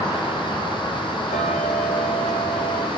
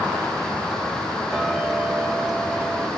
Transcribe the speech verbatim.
(no speech)